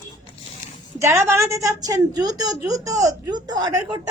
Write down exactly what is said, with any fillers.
যারা বানাতে চাচ্ছেন দ্রুত দ্রুত দ্রুত অর্ডার করতে